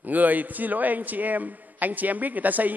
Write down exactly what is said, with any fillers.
Người xin lỗi anh chị em, anh chị em biết người ta xây